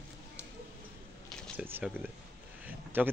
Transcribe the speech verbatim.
저기 저기